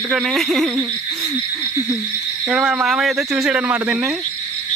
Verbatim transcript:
పెట్టుకొని ఇక్కడ మా మామయ్య అయితే చూసాడు అనమాట దీన్ని.